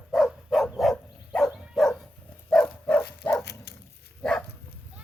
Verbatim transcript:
(no speech)